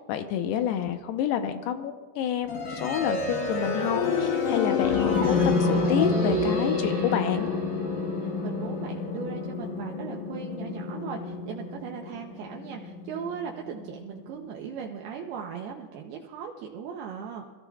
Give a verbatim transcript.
Vậy thì á là không biết là bạn có muốn nghe một số lời khuyên từ mình hông? Hay là bạn còn muốn tâm sự tiếp về cái chuyện của bạn? Mình muốn bạn đưa ra cho mình vài cái lời khuyên nhỏ nhỏ thôi để mình có thể là tham khảo nha, chứ á là cái tình trạng mình cứ nghĩ về người ấy hoài á, mình cảm giác khó chịu quá à.